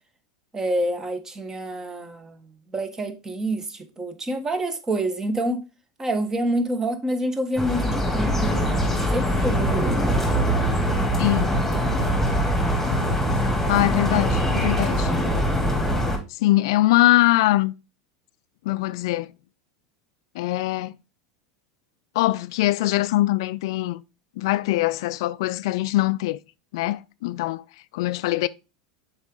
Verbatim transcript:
É, aí tinha Black Eyed Peas, tipo, tinha várias coisas. Então, ah, eu ouvia muito rock, mas a gente ouvia muito de tudo. A gente sempre foi muito eclético. Sim. Ah, é verdade, é verdade. Sim, é uma, como eu vou dizer, é óbvio que essa geração também tem, vai ter acesso a coisas que a gente não teve, né? Então, como eu te falei,